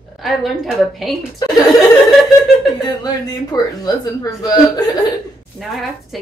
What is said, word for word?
I learned how to paint. You didn't learn the important lesson from Bob. Now I have to take